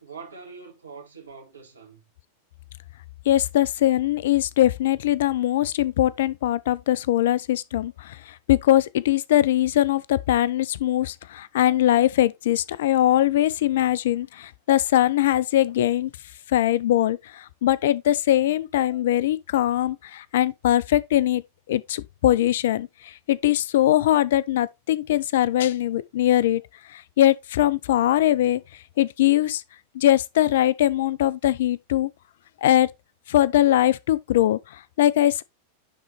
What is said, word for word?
What are your thoughts about the sun? Yes, the sun is definitely the most important part of the solar system because it is the reason of the planet's moves and life exists. I always imagine the sun has a giant fireball, but at the same time very calm and perfect in it, its position. It is so hot that nothing can survive ne- near it. Yet from far away, it gives just the right amount of the heat to Earth for the life to grow. Like I